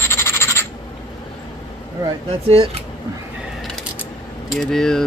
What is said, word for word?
All right, that's it. It is